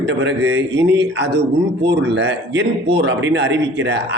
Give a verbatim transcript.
பிறகு இனி அது உன் போர் இல்லை என் போர் அப்படின்னு அறிவிக்கிற